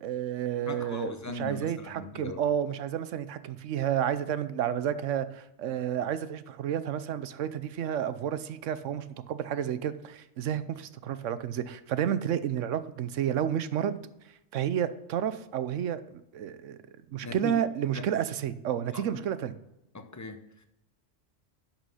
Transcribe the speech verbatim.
ركوة آه، مش وزن عايزاه مثلا يتحكم وكده. اه مش عايزاه مثلا يتحكم فيها، عايزه تعمل اللي على مزاجها. آه، عايزه تعيش بحريتها مثلا، بس حريتها دي فيها افوره سيكا، فهو مش متقبل حاجه زي كده. ازاي هيكون في استقرار في العلاقه الجنسيه؟ فدايما تلاقي ان العلاقه الجنسيه لو مش مرض، فهي طرف، او هي آه، مشكله نتيجة لمشكله بس. اساسيه، اه نتيجه اه. مشكله تانيه. اوكي.